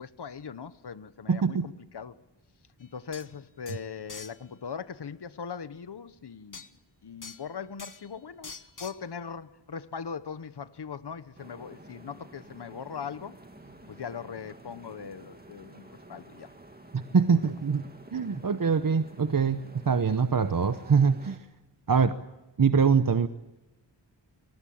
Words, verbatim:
puesto a ello, ¿no? Se, se me veía muy complicado. Entonces, este, la computadora que se limpia sola de virus y, y borra algún archivo, bueno, puedo tener respaldo de todos mis archivos, ¿no? Y si, se me, si noto que se me borra algo, pues ya lo repongo de, de, de respaldo, ya. Ok, ok, ok, está bien, no es para todos. A ver, mi pregunta, mi